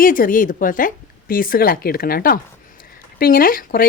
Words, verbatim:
ചെറിയ ചെറിയ ഇതുപോലത്തെ പീസുകളാക്കി എടുക്കണം കേട്ടോ. അപ്പോൾ ഇങ്ങനെ കുറേ